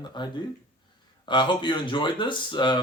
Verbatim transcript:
I do. I hope you enjoyed this. Uh,